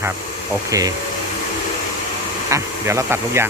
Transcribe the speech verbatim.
ครับโอเคอ่ะเดี๋ยวเราตัดลูกยาง